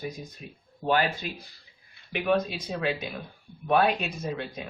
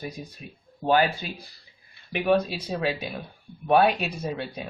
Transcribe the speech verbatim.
this is three. Why three? Because it's a rectangle. Why it is a rectangle?